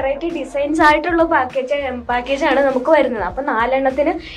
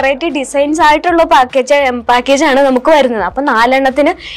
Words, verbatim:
Separate designs ആയിട്ടുള്ള package പാക്കേജാണ് നമുക്ക് വരുന്നത്. അപ്പം നാലെണ്ണത്തിന്